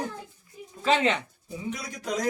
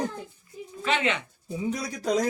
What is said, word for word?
உட்காருங்க. உங்களுக்கு தலை